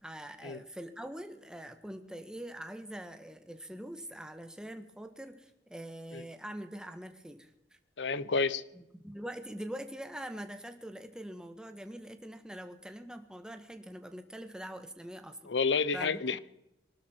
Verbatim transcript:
ع- مم. في الأول آه، كنت إيه عايزة آه، الفلوس علشان خاطر آه، مم. أعمل بيها أعمال خير. تمام كويس. دلوقتي دلوقتي بقى ما دخلت ولقيت الموضوع جميل، لقيت إن إحنا لو اتكلمنا في موضوع الحج هنبقى بنتكلم في دعوة إسلامية أصلا. والله دي حاجة دي